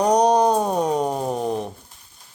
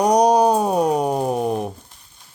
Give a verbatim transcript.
오.